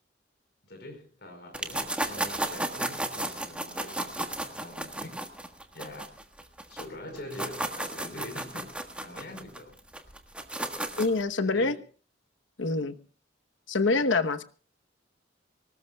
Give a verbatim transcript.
Jadi dalam arti ya suruh aja dia beliin aneh gitu. Iya sebenarnya, hmm, sebenarnya nggak mas